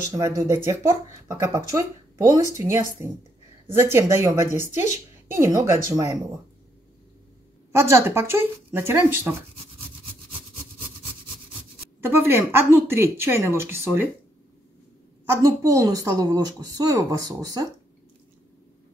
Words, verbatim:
водой до тех пор, пока пак чой полностью не остынет. Затем даем воде стечь и немного отжимаем его. Отжатый пак чой натираем чеснок. Добавляем одну треть чайной ложки соли, одну полную столовую ложку соевого соуса,